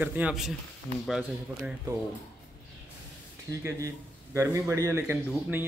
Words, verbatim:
करते हैं आपसे मोबाइल से पकड़ें तो ठीक है जी। गर्मी बड़ी है लेकिन धूप नहीं है।